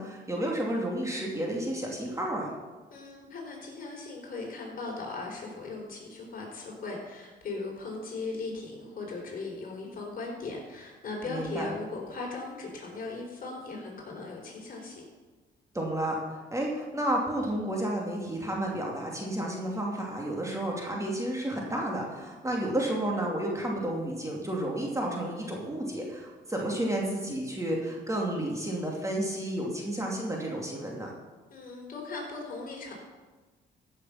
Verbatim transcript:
有没有什么容易识别的一些小信号啊？嗯，判断倾向性可以看报道啊是否用情绪化词汇，比如抨击、力挺或者只引用一方观点。那标题啊明白，如果夸张，只强调一方，也很可能有倾向性。懂了。哎，那不同国家的媒体，他们表达倾向性的方法，有的时候差别其实是很大的。那有的时候呢，我又看不懂语境，就容易造成一种误解。怎么训练自己去更理性的分析有倾向性的这种新闻呢？嗯，多看不同立场